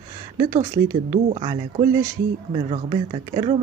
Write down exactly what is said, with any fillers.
لتسليط الضوء على كل شيء من رغباتك الرومانسية